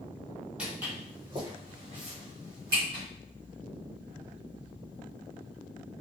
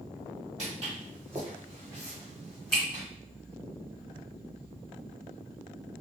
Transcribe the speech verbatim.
(no speech)